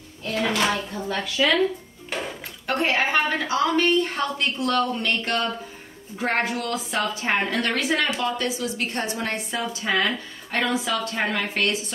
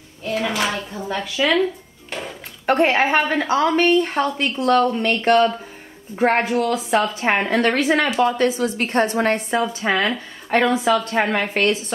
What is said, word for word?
in my collection. Okay, I have an Almay Healthy Glow Makeup Gradual Self Tan, and the reason I bought this was because when I self tan, I don't self tan my face, so